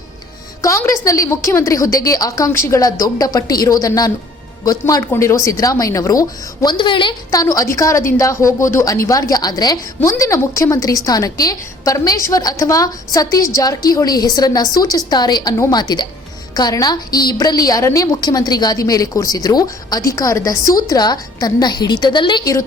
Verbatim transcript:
ಕಾಂಗ್ರೆಸ್ನಲ್ಲಿ ಮುಖ್ಯಮಂತ್ರಿ ಹುದ್ದೆಗೆ ಆಕಾಂಕ್ಷಿಗಳ ದೊಡ್ಡ ಪಟ್ಟಿ ಇರೋದನ್ನ ಗೊತ್ತು ಮಾಡಿಕೊಂಡಿರೋ ಸಿದ್ದರಾಮಯ್ಯನವರು ಒಂದು ವೇಳೆ ತಾನು ಅಧಿಕಾರದಿಂದ ಹೋಗೋದು ಅನಿವಾರ್ಯ ಆದರೆ ಮುಂದಿನ ಮುಖ್ಯಮಂತ್ರಿ ಸ್ಥಾನಕ್ಕೆ ಪರಮೇಶ್ವರ್ ಅಥವಾ ಸತೀಶ್ ಜಾರಕಿಹೊಳಿ ಹೆಸರನ್ನ ಸೂಚಿಸುತ್ತಾರೆ ಅನ್ನೋ ಮಾತಿದೆ. ಕಾರಣ ಈ ಇಬ್ಬರಲ್ಲಿ ಯಾರನ್ನೇ ಮುಖ್ಯಮಂತ್ರಿ ಗಾದಿ ಮೇಲೆ ಕೂರಿಸಿದ್ರು ಅಧಿಕಾರದ ಸೂತ್ರ ತನ್ನ ಹಿಡಿತದಲ್ಲೇ ಇರುತ್ತೆ.